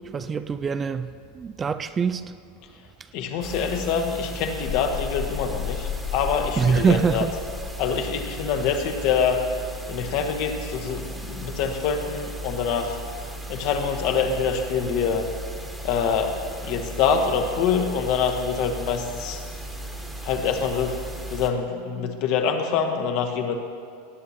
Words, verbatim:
Ich weiß nicht, ob du gerne Dart spielst? Ich muss dir ehrlich sagen, ich kenne die Dart-Regeln immer noch nicht, aber ich spiele gerne Dart. Also ich, ich bin dann der Typ, der in die Kneipe geht mit seinen Freunden und danach entscheiden wir uns alle, entweder spielen wir äh, jetzt Dart oder Pool und danach wird halt meistens halt erstmal wird dann mit Billard angefangen und danach gehen wir